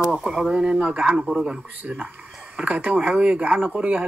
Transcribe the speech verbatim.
waa ku codeynayna gacan qorigan ku sidna marka tan waxa weeye gacan qoriga